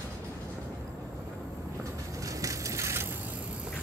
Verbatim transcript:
(no speech)